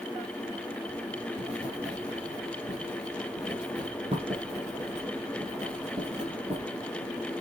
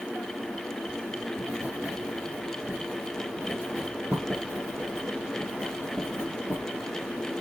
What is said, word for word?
(no speech)